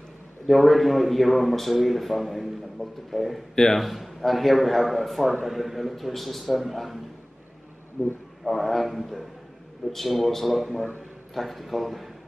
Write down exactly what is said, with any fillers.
the original E ROM was a really fun in multiplayer. Yeah. And here we have a far better military system, and uh, and which was a lot more tactical